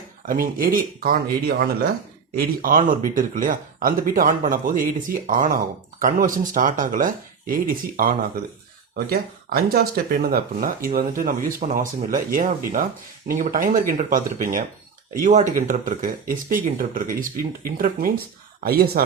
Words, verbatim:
ஐ மீன் ஏடி கான் ஏடி ஆனில் ஏடி ஆன் ஒரு பிட் இருக்கு இல்லையா, அந்த பிட் ஆன் பண்ண போது ஏடிசி ஆன் ஆகும். கன்வர்ஷன் ஸ்டார்ட் ஆகலை, ஏடிசி ஆன் ஆகுது. ஓகே, அஞ்சாவது ஸ்டெப் என்னது அப்படின்னா இது வந்துட்டு நம்ம யூஸ் பண்ண அவசியம் இல்லை. ஏன் அப்படின்னா நீங்கள் இப்போ டைமருக்கு இன்டரப்ட் பார்த்துருப்பீங்க, யூஆர்டிக்கு இன்டரப்ட் இருக்குது, எஸ்பிக்கு இன்டரப்ட் இருக்குது. Interrupt means ISR